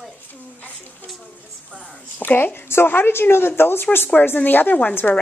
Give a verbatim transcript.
Okay, so how did you know that those were squares and the other ones were